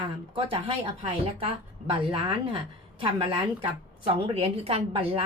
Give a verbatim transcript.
ก็จะให้อภัยและก็บาลานซ์ค่ะทำบาลานซ์กับสองเหรียญคือการบาลานซ์